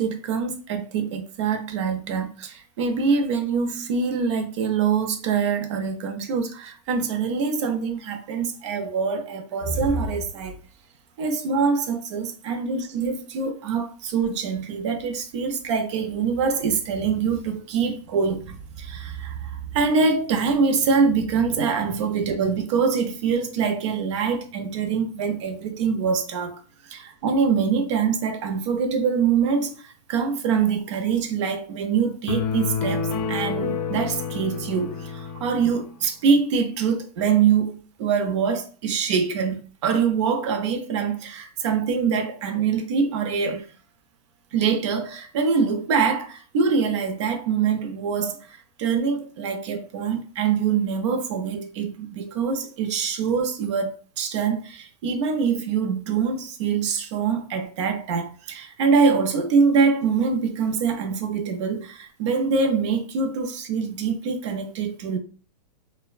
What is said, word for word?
It comes at the exact right time. Maybe when you feel like a lost, tired, or a confused, and suddenly something happens, a word, a person, or a sign, a small success, and it lifts you up so gently that it feels like a universe is telling you to keep going. And at time itself becomes uh, unforgettable because it feels like a light entering when everything was dark. And in many times that unforgettable moments come from the courage like when you take these steps and that scares you, or you speak the truth when you your voice is shaken, or you walk away from something that unhealthy or a later, when you look back, you realize that moment was turning like a point and you never forget it because it shows your strength even if you don't feel strong at that time. And I also think that moment becomes uh, unforgettable when they make you to feel deeply connected to